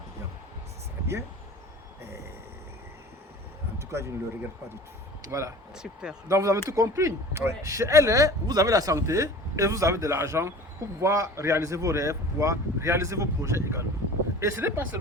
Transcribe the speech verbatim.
Donc, ce serait bien. Et, en tout cas, je ne le regrette pas du tout. Voilà. Super. Donc, vous avez tout compris. Ouais. Chez L A, vous avez la santé et vous avez de l'argent pour pouvoir réaliser vos rêves, pour pouvoir réaliser vos projets également. Et ce n'est pas seulement